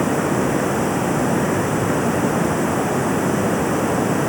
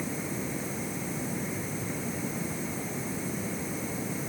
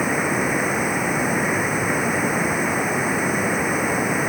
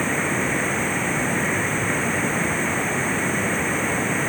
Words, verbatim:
(no speech)